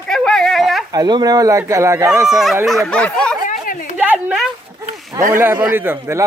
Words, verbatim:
¿Qué juega ella? Alúmbreme la, la cabeza de la Lidia, pues. Ya no. ¿Cómo le hace, Pablito? De lado.